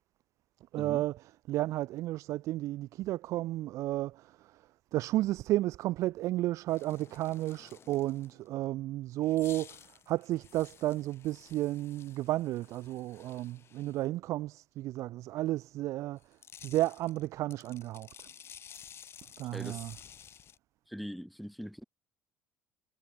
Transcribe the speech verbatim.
mhm. äh, lernen halt Englisch, seitdem die in die Kita kommen. Äh, das Schulsystem ist komplett englisch, halt amerikanisch und ähm, so hat sich das dann so ein bisschen gewandelt. Also ähm, wenn du da hinkommst, wie gesagt, ist alles sehr, sehr amerikanisch angehaucht. Daher, hey, das für die, für die Philippinen